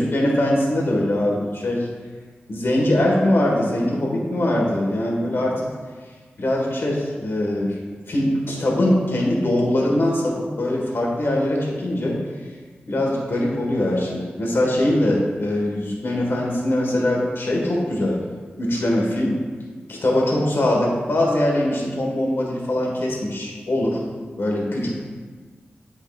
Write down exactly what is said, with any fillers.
Yüzüklerin Efendisi'nde de öyle abi. Şey, zenci elf mi vardı, zenci hobbit mi vardı? Yani böyle artık birazcık şey, e, film, kitabın kendi doğrularından sapıp böyle farklı yerlere çekince birazcık garip oluyor her şey. Mesela şeyin de, e, Yüzüklerin Efendisi'nde mesela şey çok güzel, üçleme film. Kitaba çok sadık, bazı yerlerin işte Tom Bombadil falan kesmiş, olur, böyle küçük